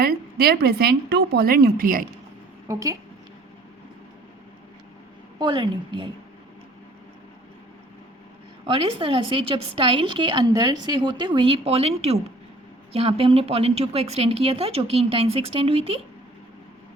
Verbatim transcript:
there present two polar nuclei. Okay, polar nuclei. और इस तरह से जब स्टाइल के अंदर से होते हुए ही पोलन ट्यूब, यहाँ पे हमने पोलन ट्यूब को एक्सटेंड किया था जो कि इंटाइन से एक्सटेंड हुई थी,